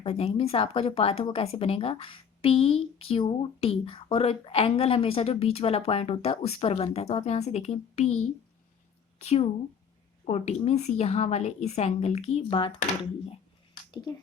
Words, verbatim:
बन जाएंगे। मीन्स आपका जो पाथ है वो कैसे बनेगा, पी क्यू टी, और एंगल हमेशा जो बीच वाला पॉइंट होता है उस पर बनता है। तो आप यहाँ से देखें P Q O T, means यहाँ वाले इस एंगल की बात हो रही है। ठीक है,